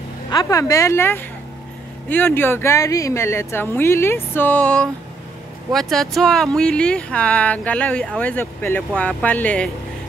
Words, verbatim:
Hapa mbele hiyo ndio gari imeleta mwili, so watatoa mwili angalau aweze kupelekwa pale